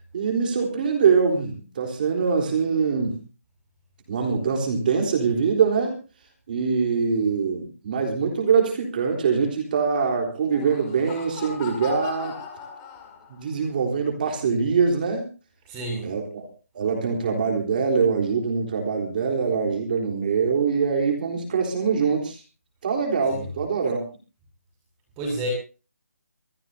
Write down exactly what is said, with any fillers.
E me surpreendeu. Tá sendo assim uma mudança intensa de vida, né? E mas muito gratificante. A gente está convivendo bem, sem brigar, desenvolvendo parcerias, né? Sim. Ela tem um trabalho dela, eu ajudo no trabalho dela, ela ajuda no meu, e aí vamos crescendo juntos. Tá legal, Sim. tô adorando. Pois é.